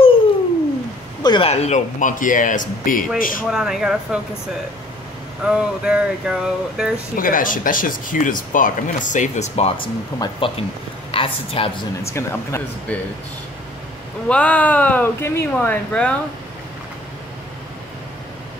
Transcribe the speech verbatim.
Woo! Look at that little monkey ass bitch. Wait, hold on, I gotta focus it. Oh, there we go. There she Look go. at that shit. That shit's cute as fuck. I'm gonna save this box. I'm gonna put my fucking acetabs in it. It's gonna. I'm gonna. This bitch. Whoa! Give me one, bro.